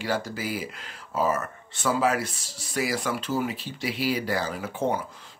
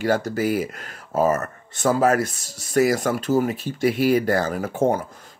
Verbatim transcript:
get out the bed, or somebody saying something to them to keep their head down in the corner.